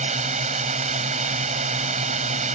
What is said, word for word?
(no speech)